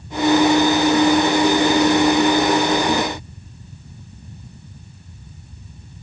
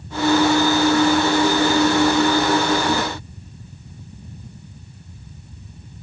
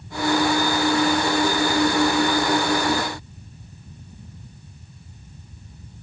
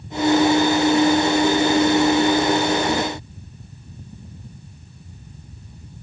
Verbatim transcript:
(no speech)